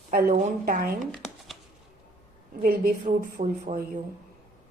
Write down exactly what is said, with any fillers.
alone time will be fruitful for you.